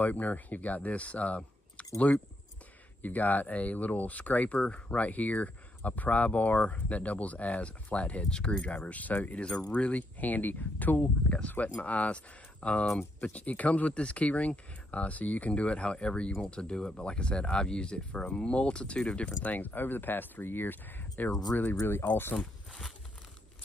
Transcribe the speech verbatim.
opener. You've got this uh, loop. You've got a little scraper right here, a pry bar that doubles as flathead screwdrivers. So it is a really handy tool. I got sweat in my eyes. Um, but it comes with this key ring, uh, so you can do it however you want to do it. But like I said, I've used it for a multitude of different things over the past three years. They're really, really awesome.